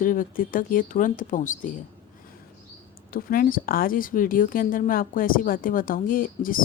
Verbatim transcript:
दूसरे व्यक्ति तक ये तुरंत पहुंचती है। तो फ्रेंड्स, आज इस वीडियो के अंदर मैं आपको ऐसी बातें बताऊंगी जिससे